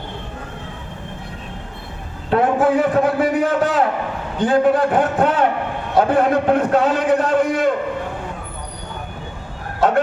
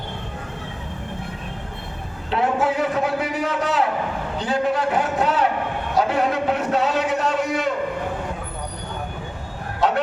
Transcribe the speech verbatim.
तो उनको ये समझ में नहीं आता कि ये मेरा घर था, अभी हमें पुलिस कहाँ लेके जा रही है।